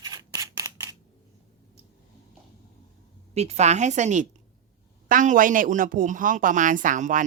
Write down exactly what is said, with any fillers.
ปิดฝาให้สนิทตั้งไว้ในอุณหภูมิห้องประมาณสามวัน